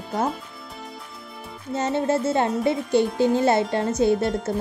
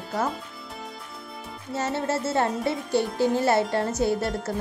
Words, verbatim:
കൊടുക്കാം. ഞാനിവിടെ ഇത് രണ്ട് കെയ്റ്റ് ടിന്നിലായിട്ടാണ് ചെയ്തെടുക്കുന്നത്.